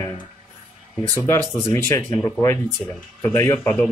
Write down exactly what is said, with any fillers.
государства замечательным руководителем, кто дает подобные